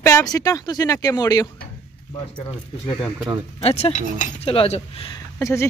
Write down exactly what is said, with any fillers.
ਪੈਪ ਸੀਟਾਂ ਤੁਸੀਂ ਨੱਕੇ ਮੋੜਿਓ, ਬਸ ਕਰਾਂਗੇ ਪਿਛਲੇ ਟਾਈਮ ਕਰਾਂਗੇ। ਅੱਛਾ ਚਲੋ ਆ ਜਾਓ। ਅੱਛਾ ਜੀ